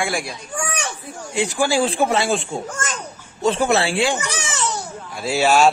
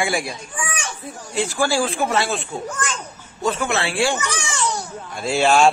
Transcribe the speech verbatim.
ले गया इसको नहीं, उसको बुलाएंगे, उसको उसको बुलाएंगे। अरे यार